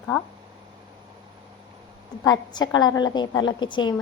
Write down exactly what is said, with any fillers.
പച്ച കളറുള്ള പേപ്പറിലൊക്കെ ചെയ്യുമ്പോൾ